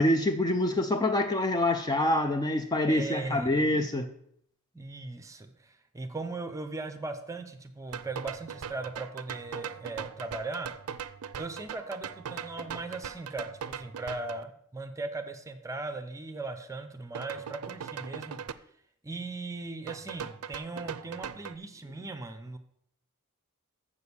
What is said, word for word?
esse tipo de música só para dar aquela relaxada, né? Espairecer é... a cabeça. Isso. E como eu, eu viajo bastante, tipo, pego bastante estrada para poder é, trabalhar, eu sempre acabo escutando algo mais assim, cara, tipo assim, pra manter a cabeça centrada ali, relaxando e tudo mais, pra curtir mesmo. E, assim, tem, um, tem uma playlist minha, mano,